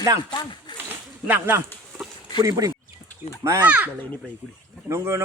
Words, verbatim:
Nang. Nang, nang. Puring, puring. Ma. Nunggu,